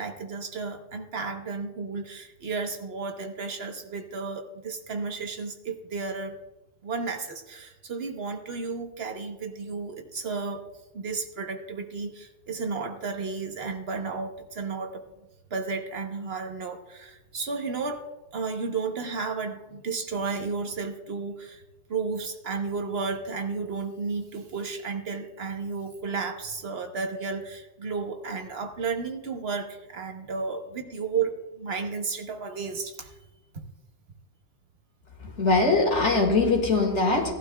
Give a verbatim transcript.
like just uh, unpacked and whole years worth and pressures with uh, these conversations if there are one masses. So we want to you carry with you. It's uh, this productivity is not the raise and burnout. It's a not a budget and hard no. So you know uh, you don't have a destroy yourself to proofs and your worth, and you don't need to push until and you collapse uh, the real glow and up learning to work and uh, with your mind instead of against. Well, I agree with you on that.